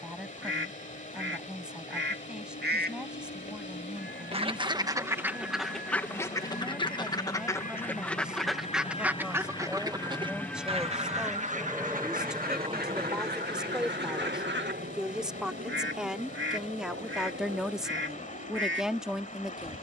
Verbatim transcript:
batter coating on the inside of the fish. His Majesty wore the ring and used to the his pockets and getting out without their noticing him, would again join in the game.